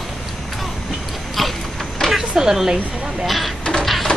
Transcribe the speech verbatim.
Just a little lazy, not bad.